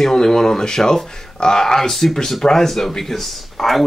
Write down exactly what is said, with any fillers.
the only one on the shelf. Uh, I was super surprised though, because I